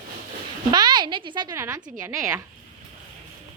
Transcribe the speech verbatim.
Vai, noi ci sei una non c'è niente nera.